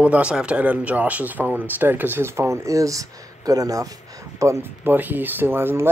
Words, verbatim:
Thus, I have to edit on Josh's phone instead, because his phone is good enough, but but he still hasn't let